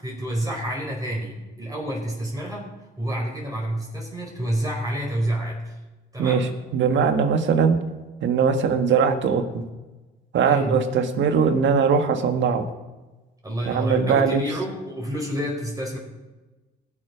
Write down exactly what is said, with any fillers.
توزعها علينا تاني، الاول تستثمرها وبعد كده بعد ما تستثمر توزعها علينا توزيع عادل. تمام؟ ماشي، بمعنى مثلا إن مثلا زرعت قطن فأخده واستثمره إن أنا أروح أصنعه الله ينور أعمل عليك، او بقى لبس. تبيعه وفلوسه ديت تستثمر